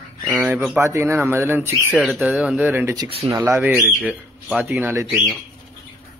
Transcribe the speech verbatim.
இப்போ பார்த்தீங்கன்னா நம்ம இதில் சிக்ஸ் எடுத்தது வந்து ரெண்டு சிக்ஸ் நல்லாவே இருக்குது, பார்த்தீங்கனாலே தெரியும்.